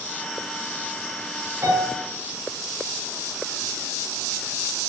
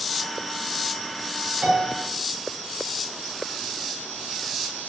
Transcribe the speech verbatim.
(no speech)